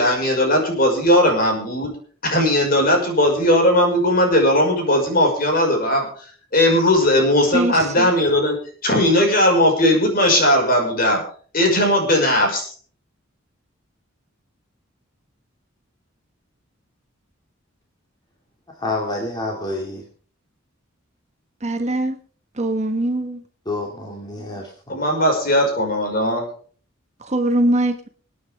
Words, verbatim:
امین عدالت تو بازی یار من بود. امین عدالت تو بازی یار من بود، گفت من دلارامو تو بازی مافیا ندارم. امروز محسن پس امین عدالت تو اینا که هر مافیایی بود من شهروند بودم. اعتماد به نفس. اولی هوایی. بله. دومی دومی عرفان. من وصیت کنم الان. خب رو مایک